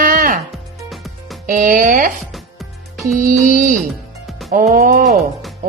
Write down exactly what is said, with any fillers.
S P O